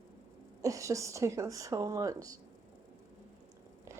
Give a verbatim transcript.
It's just taken so much.